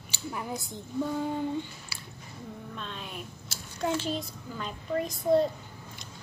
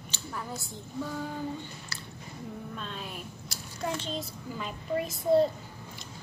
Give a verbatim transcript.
my messy bun, my scrunchies, my bracelet,